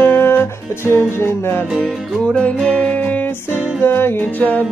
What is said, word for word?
前世那里古代类似的一盏